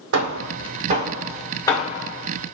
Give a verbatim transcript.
(no speech)